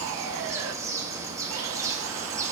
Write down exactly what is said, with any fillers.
(no speech)